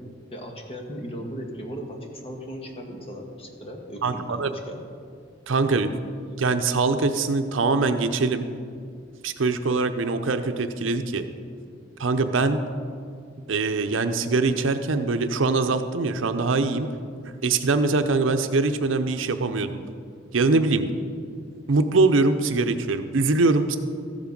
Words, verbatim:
Ya açık hayatını inanılmaz etkiliyor. Bu arada açık sağlık sorunu çıkardı insanlar sigara ve Kanka, uyuşturucu bana- içken. kanka yani sağlık açısını tamamen geçelim. Psikolojik olarak beni o kadar kötü etkiledi ki. Kanka ben e, yani sigara içerken böyle şu an azalttım ya, şu an daha iyiyim. Eskiden mesela kanka ben sigara içmeden bir iş yapamıyordum. Ya da ne bileyim, mutlu oluyorum sigara içiyorum. Üzülüyorum